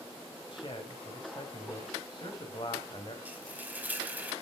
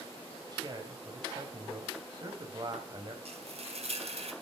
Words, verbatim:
Yeah, I think it's like circle block and that's